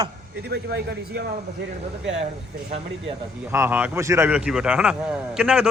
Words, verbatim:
ਇਹਦੇ ਵਿੱਚ ਬਾਈ ਕਰੀ ਸੀਗਾ ਮੈਂ ਬਥੇਰੇ ਦੁੱਧ ਪਿਆਇਆ ਹੁਣ ਤੇਰੇ ਸਾਹਮਣੇ ਪਿਆਤਾ ਸੀਗਾ ਹਾਂ ਹਾਂ ਇੱਕ ਬਸ਼ੀਰਾ ਵੀ ਰੱਖੀ ਬੈਠਾ ਹਨਾ ਕਿੰਨਾ